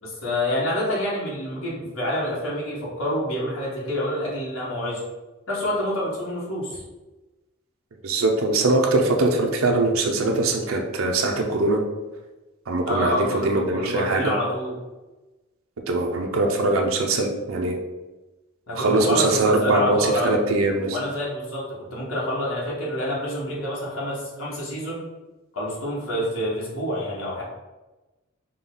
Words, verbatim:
بس آه، يعني عادة يعني من- لما يجي في عالم الافلام يجي يفكروا بيعملوا حاجات زي كده بيعملوها لاجل انها موعظه، في نفس الوقت متعه بتصيب منه فلوس. بالظبط. بس انا اكتر فتره اتفرجت فيها على المسلسلات اصلا كانت ساعه الكورونا، اما كنا قاعدين اه فاضيين ما بنعملش اي كوارنتين حاجه. على طول. كنت ببقى ممكن اتفرج على مسلسل يعني، انا كنت اخلص بخلص مسلسل اربع مسلسلات مواسم في ثلاث اه ايام بس. وانا زيك بالظبط كنت ممكن اخلص. انا فاكر انا بريزون بريك ده مثلا خمس خمسه سيزون خلصتهم في في, في اسبوع يعني او حاجه.